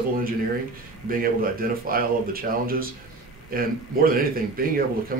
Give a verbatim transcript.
engineering, being able to identify all of the challenges, and more than anything, being able to come